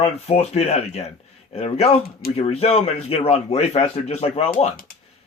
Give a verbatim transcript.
run full speed ahead again. And there we go. We can resume and just get run way faster, just like round one.